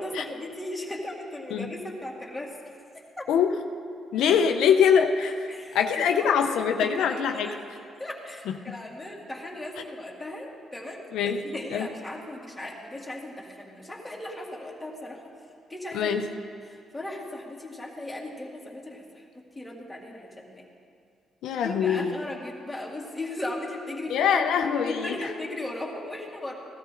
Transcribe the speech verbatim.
صاحبتي شتمت المدرسة بتاعة الرسم. أوف ليه ليه كده؟ أكيد أكيد عصبتها أكيد عملت لها حاجة. كان عندنا امتحان رسم وقتها تمام، ماشي هي مش عارفة ما كانتش عايزة ما كانتش عايزة تدخلني، مش عارفة ايه اللي حصل وقتها بصراحة، ما كانتش عايزة ماشي تدخلني. فراحت صاحبتي مش عارفة هي قالت كلمة صاحبتي راحت صاحبتي ردت عليها راحت شتماها. يا دي بقى لهوي خرجت بقى بصي صاحبتي بتجري يا لهوي بتجري وراها واحنا ورا